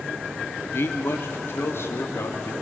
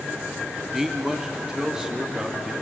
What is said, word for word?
Eat much until Sir Doctor